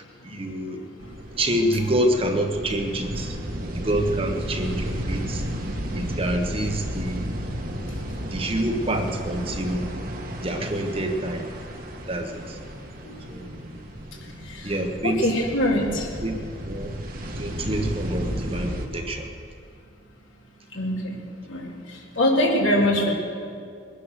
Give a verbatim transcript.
You change the gods cannot change it. The gods cannot change your fate. It guarantees the the hero part until the appointed time. That's it. So yeah, faith Okay, all right. faith is more the ultimate form of divine protection. Okay, all right. Well, thank you very much for